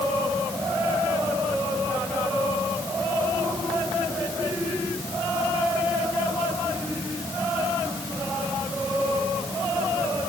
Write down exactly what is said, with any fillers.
(no speech)